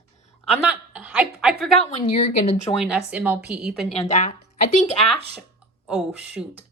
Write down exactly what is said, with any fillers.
I'm not, I, I forgot when you're going to join us, M L P, Ethan, and Ash. I think Ash, oh shoot.